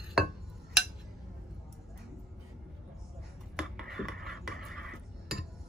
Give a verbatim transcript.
(no speech)